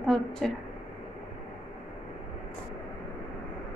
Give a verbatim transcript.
হচ্ছে।